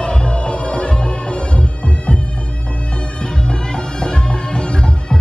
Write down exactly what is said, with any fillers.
(no speech)